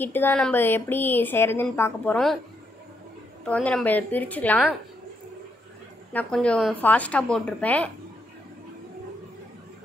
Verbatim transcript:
கிட்டு தான் நம்ம எப்படி செய்கிறதுன்னு பார்க்க போகிறோம். இப்போ வந்து நம்ம பிரிச்சுக்கலாம். நான் கொஞ்சம் ஃபாஸ்ட்டாக போட்டிருப்பேன்.